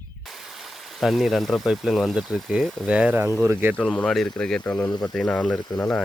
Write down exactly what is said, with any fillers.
தண்ணி ரெண்டரை பைப்பில் இங்கே வந்துட்டுருக்கு. வேறு அங்கே ஒரு கேட் வால் முன்னாடி இருக்கிற கேட் வால் வந்து பார்த்திங்கன்னா ஆனில் இருக்கிறதுனால